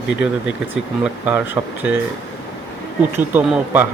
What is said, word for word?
ভিডিওতে দেখেছি কুমলাক পাহাড় সবচেয়ে উঁচুতম পাহাড়।